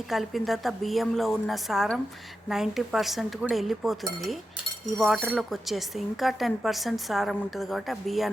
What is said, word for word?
కలిపిన తర్వాత బియ్యంలో ఉన్న సారం నైంటీ పర్సెంట్ కూడా వెళ్ళిపోతుంది, ఈ వాటర్లోకి వచ్చేస్తే ఇంకా టెన్ పర్సెంట్ సారం ఉంటుంది కాబట్టి ఆ బియ్యాన్ని